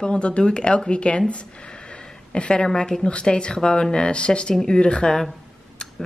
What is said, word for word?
Want dat doe ik elk weekend. En verder maak ik nog steeds gewoon uh, zestien-urige